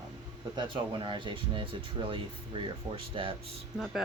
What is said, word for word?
Um, but that's all winterization is. It's really three or four steps. Not bad.